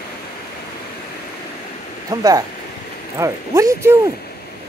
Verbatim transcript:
Come back. All right. What are you doing?